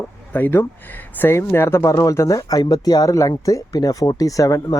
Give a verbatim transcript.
ഇതും സെയിം നേരത്തെ പറഞ്ഞ പോലെ തന്നെ അമ്പത്തി ആറ് ലെങ്ത്ത്, പിന്നെ ഫോർട്ടി സെവൻ